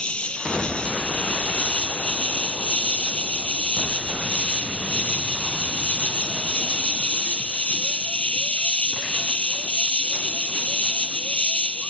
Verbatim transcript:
(no speech)